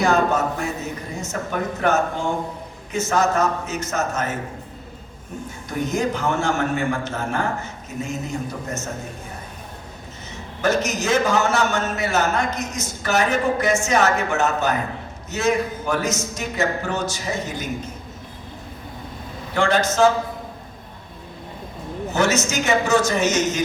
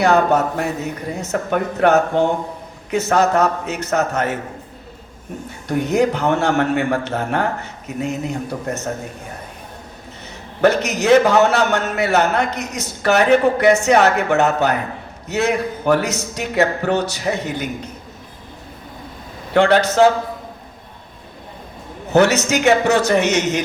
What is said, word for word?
आप आत्माएं देख रहे हैं, सब पवित्र आत्माओं के साथ आप एक साथ आए हो, तो ये भावना मन में मत लाना कि नहीं नहीं हम तो पैसा दे के आए, बल्कि ये भावना मन में लाना कि इस कार्य को कैसे आगे बढ़ा पाएं। ये होलिस्टिक अप्रोच है हीलिंग की। क्यों डॉक्टर साहब? होलिस्टिक अप्रोच है ये